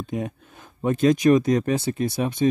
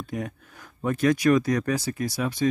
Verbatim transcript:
होते हैं। बाकी अच्छे होते हैं पैसे के हिसाब से।